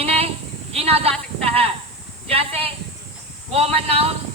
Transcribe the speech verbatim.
इन्हें गिना जा सकता है, जैसे कॉमन नाउन